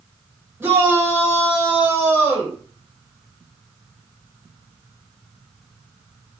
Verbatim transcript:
Gol!